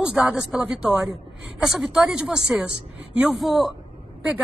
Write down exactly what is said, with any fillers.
dadas pela vitória. Essa vitória é de vocês. E eu vou